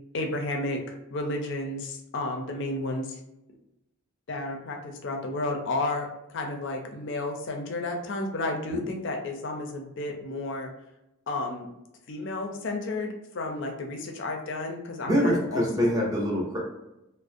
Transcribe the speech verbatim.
Abrahamic religions, um, the main ones that are practiced throughout the world are kind of like male-centered at times, but I do think that Islam is a bit more, um, female-centered from, like, the research I've done, 'cause I'm Yeah, part 'cause they also have the little cra